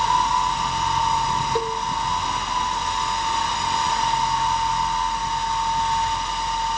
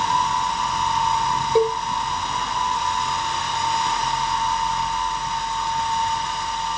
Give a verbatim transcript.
(no speech)